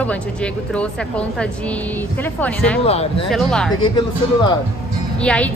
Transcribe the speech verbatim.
O Diego trouxe a conta de telefone, celular, né? Celular, né? Celular. Peguei pelo celular. E aí